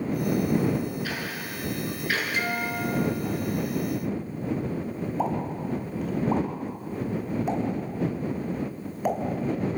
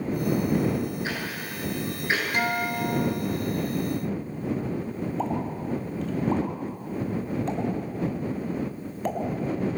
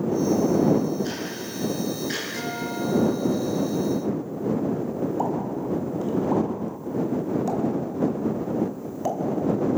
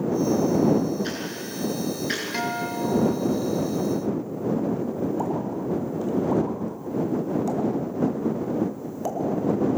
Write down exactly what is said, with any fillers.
(no speech)